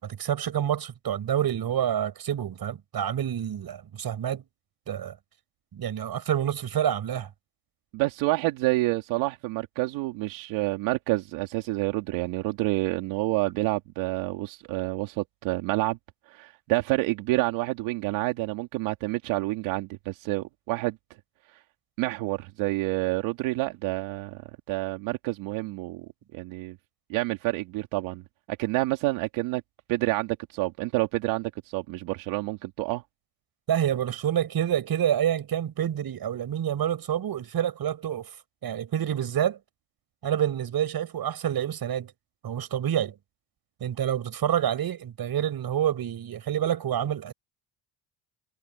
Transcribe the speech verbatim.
ما تكسبش كام ماتش بتوع الدوري اللي هو كسبهم، فاهم؟ ده عامل مساهمات آه، يعني اكتر من نص الفرقه عاملاها. بس واحد زي صلاح في مركزه مش مركز اساسي زي رودري. يعني رودري ان هو بيلعب آه، وس- آه، وسط ملعب، ده فرق كبير عن واحد وينج. انا عادي، انا ممكن ما اعتمدش على الوينج عندي، بس واحد محور زي رودري لا، ده ده مركز مهم، ويعني يعمل فرق كبير طبعا. اكنها مثلا اكنك بيدري عندك اتصاب، انت لو بيدري عندك اتصاب مش برشلونة ممكن تقع. لا، هي برشلونه كده كده ايا كان بيدري او لامين يامال اتصابوا الفرقه كلها بتقف، يعني بيدري بالذات. انا بالنسبه لي شايفه احسن لعيب السنه دي. هو مش طبيعي. انت لو بتتفرج عليه، انت غير ان هو بيخلي بالك، هو عامل